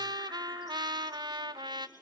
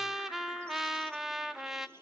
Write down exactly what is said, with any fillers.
(no speech)